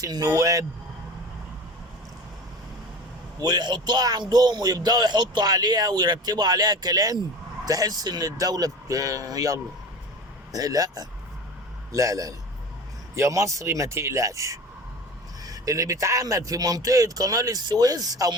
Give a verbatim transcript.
النواب ويحطوها عندهم ويبداوا يحطوا عليها ويرتبوا عليها كلام تحس ان الدوله يلا. لا لا لا لا يا مصري ما تقلقش، اللي بيتعمل في منطقه قناه السويس او